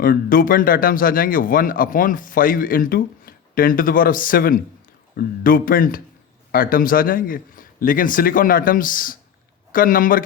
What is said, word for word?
Dopant atoms आ जाएंगे one upon five into ten to the power of seven dopant atoms आ जाएंगे। लेकिन silicon atoms का number